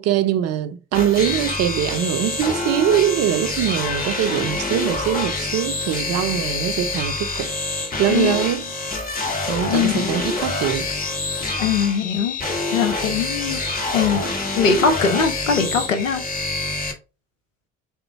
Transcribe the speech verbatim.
Kê, nhưng mà tâm lý nó sẽ bị ảnh hưởng xíu xíu, giống như là lúc nào có cái gì một xíu, một xíu, một xíu thì lâu ngày nó sẽ thành cái cục lớn lớn, rồi bạn sẽ cảm thấy khó chịu. À, hiểu. Rồi cũng ừ, bị cáu kỉnh không? Có bị cáu kỉnh không?